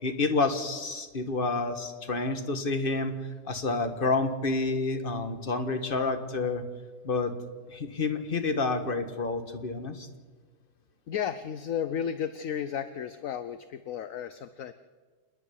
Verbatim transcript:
It, it was it was strange to see him as a grumpy, um, hungry character, but he, he he did a great role, to be honest. Yeah, he's a really good serious actor as well, which people are, are sometimes